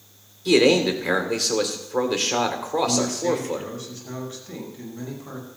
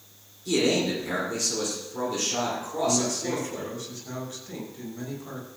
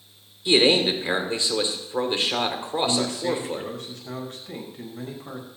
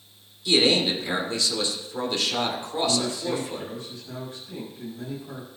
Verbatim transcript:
He had aimed apparently so as to throw the shot across a four-footer. Mosquitoes is now extinct in many parts.